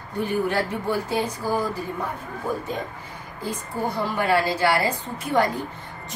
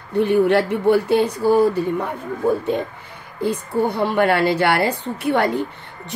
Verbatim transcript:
धुली उड़द भी बोलते हैं इसको, धुली मार्च भी बोलते हैं। इसको हम बनाने जा रहे हैं सूखी वाली